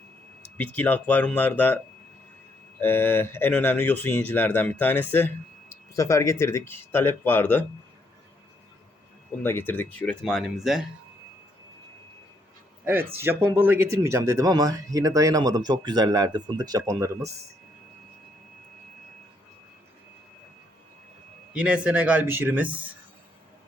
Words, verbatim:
Bitkili akvaryumlarda e, en önemli yosun yiyicilerden bir tanesi. Bu sefer getirdik. Talep vardı. Bunu da getirdik üretimhanemize. Evet, Japon balığı getirmeyeceğim dedim ama yine dayanamadım. Çok güzellerdi fındık Japonlarımız. Yine Senegal bişirimiz.